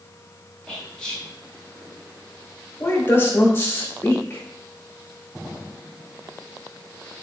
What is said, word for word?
H. Why does not speak?